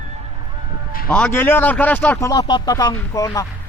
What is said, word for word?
Aa, geliyor arkadaşlar kulak patlatan korna.